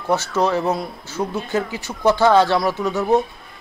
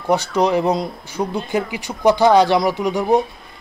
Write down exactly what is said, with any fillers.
কষ্ট এবং সুখ দুঃখের কিছু কথা আজ আমরা তুলে ধরব।